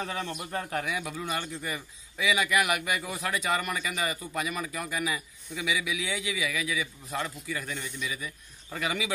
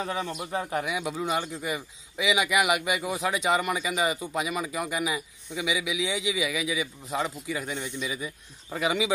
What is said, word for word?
थोड़ा मोहब्बत प्यार कर रहे हैं बबलू नाल, क्योंकि ये ना कहन लग पाए कि वो साढ़े चार मन कहता तू पांच मन क्यों कहना है, क्योंकि मेरे बेली ये जी भी है जो साड़ फूकी रखते हैं मेरे से, पर गर्मी